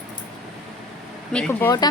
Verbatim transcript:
మీకు బోటం